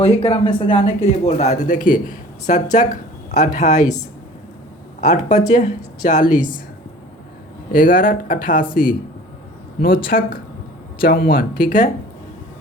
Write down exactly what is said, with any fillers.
वही क्रम में सजाने के लिए बोल रहा है। तो देखिए सच्चक अट्ठाईस, आठ पचे चालीस, ग्यारह अट्ठासी, नौ छक चौवन, ठीक है।